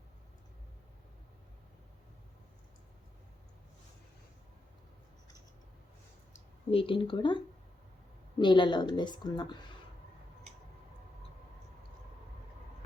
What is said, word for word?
వీటిని కూడా నీళ్ళలో వదిలేసుకుందాం.